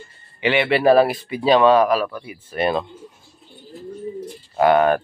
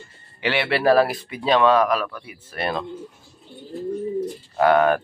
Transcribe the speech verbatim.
eleven na lang speed niya mga kalapatids. Ayan o. At